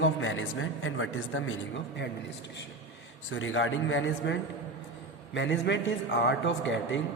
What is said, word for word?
of management and what is the meaning of administration. So regarding management, management is art of getting